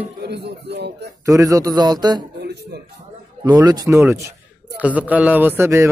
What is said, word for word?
to'rt yuz o'ttiz olti nol uch nol uch. Qiziqqanlar bo'lsa